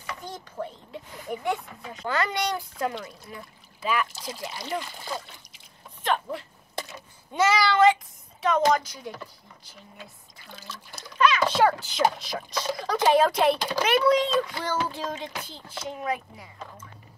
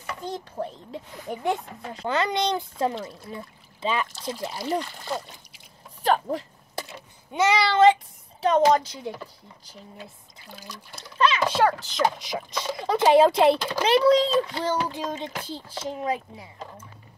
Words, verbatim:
seaplane, and this is a unnamed submarine. That's a dead. So, now let's go on to the teaching this time. Ah, sharks, sharks, sharks. Okay, okay, maybe we will do the teaching right now.